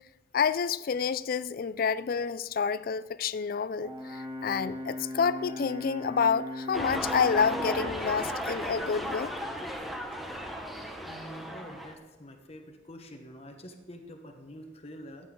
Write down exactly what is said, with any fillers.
I just finished this incredible historical fiction novel, and it's got me thinking about how much I love getting lost in a good book. Oh, that's my favorite question. You know, I just picked up a new thriller